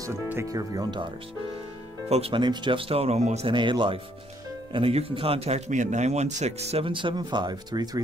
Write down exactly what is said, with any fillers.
and take care of your own daughters. Folks, my name's Jeff Stone. I'm with N A A Life. And you can contact me at nine one six, seven seven five, three three